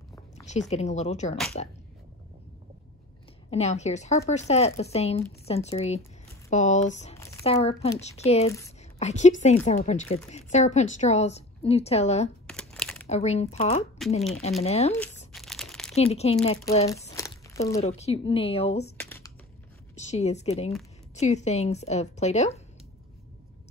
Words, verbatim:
she's getting a little journal set. And now here's Harper's set, the same sensory balls, Sour Punch Kids. I keep saying Sour Punch Kids. Sour Punch Straws, Nutella, a ring pop, mini M and M's, candy cane necklace, the little cute nails. She is getting two things of Play-Doh.